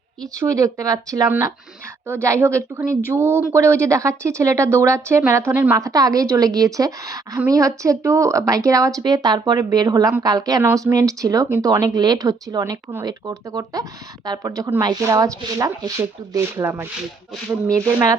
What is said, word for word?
কিছুই দেখতে পাচ্ছিলাম না। তো যাই হোক, একটুখানি জুম করে ওই যে দেখাচ্ছি ছেলেটা দৌড়াচ্ছে ম্যারাথনের, মাথাটা আগেই চলে গিয়েছে। আমি হচ্ছে একটু বাইকের আওয়াজ পেয়ে তারপরে বের হলাম। কালকে অ্যানাউন্সমেন্ট ছিল কিন্তু অনেক লেট হচ্ছিল, অনেকক্ষণ ওয়েট করতে করতে তারপর যখন মাইকের আওয়াজ পেলাম এসে একটু দেখলাম আর কি। প্রথমে মেয়েদের ম্যারাথন